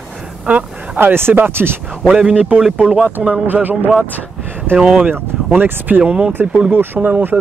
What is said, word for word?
un. Allez, c'est parti. On lève une épaule, épaule droite, on allonge la jambe droite et on revient. On expire, on monte l'épaule gauche, on allonge la